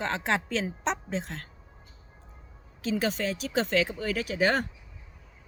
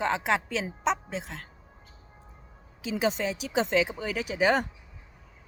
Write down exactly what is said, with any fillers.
ก็อากาศเปลี่ยนปั๊บเลยค่ะกินกาแฟจิบกาแฟกับเอ๋ยได้จ้ะเด้อ